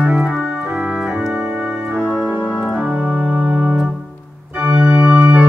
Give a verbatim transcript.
(no speech)